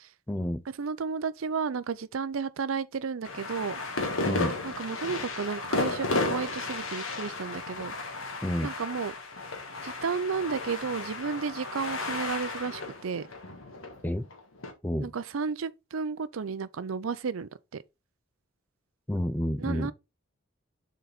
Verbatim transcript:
うん。その友達はなんか時短で働いてるんだけど、うん。なんかもうとにかくなんか会社がホワイトすぎてびっくりしたんだけど、うん。なんかもう時短なんだけど自分で時間を決められるらしくて、えうん。なんかさんじゅっぷんごとになんか伸ばせるんだって。うんうんな、な、うん。